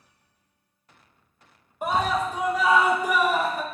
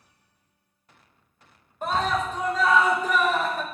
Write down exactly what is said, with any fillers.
(no speech)